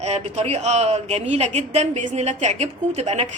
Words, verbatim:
بطريقه جميله جدا باذن الله تعجبكم وتبقى ناجحه.